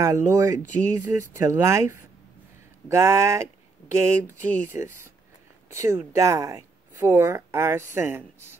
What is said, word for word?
our Lord Jesus to life, God gave Jesus to die for our sins.